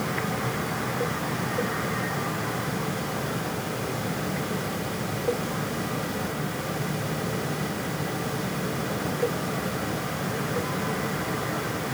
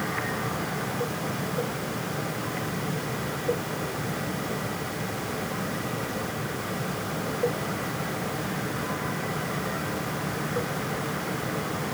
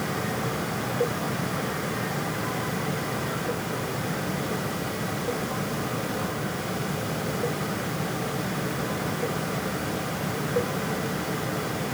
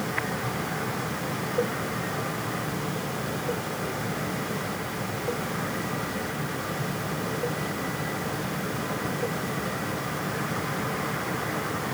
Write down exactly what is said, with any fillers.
(no speech)